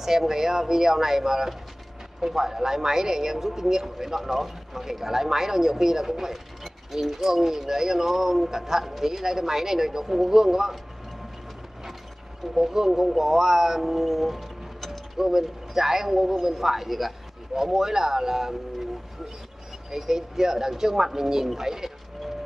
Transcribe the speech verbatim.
Xem cái video này mà không phải là lái máy để anh em rút kinh nghiệm ở cái đoạn đó, mà kể cả lái máy đâu nhiều khi là cũng phải nhìn gương nhìn đấy cho nó cẩn thận tí. Đây cái máy này nó không có gương các bạn, không có gương, không có um, gương bên trái, không có gương bên phải gì cả, chỉ có mỗi là là cái cái ở đằng trước mặt mình nhìn thấy này.